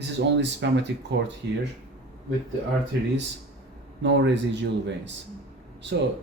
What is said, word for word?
This is only spermatic cord here with the arteries, no residual veins. So